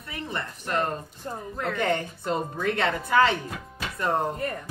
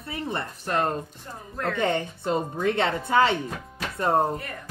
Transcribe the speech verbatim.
thing left. So, so okay, so Bree gotta tie you. So yeah.